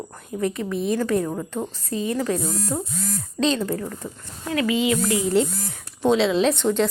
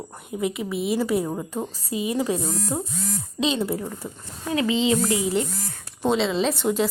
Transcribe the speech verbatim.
ഇവയ്ക്ക് ബി എന്ന് പേര് കൊടുത്തു, സി എന്ന് പേര് കൊടുത്തു, ഡി എന്ന് പേര് കൊടുത്തു. അങ്ങനെ ബിയും ഡിയിലെയും മൂലകളിലെ സൂചക